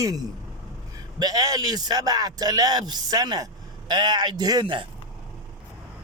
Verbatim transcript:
بقالي سبعة آلاف سنة قاعد هنا.